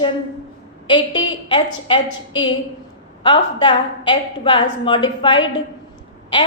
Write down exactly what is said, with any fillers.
eighty H H A of the Act was modified